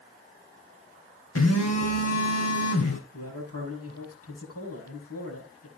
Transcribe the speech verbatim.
Whoever permanently holds Pensacola in Florida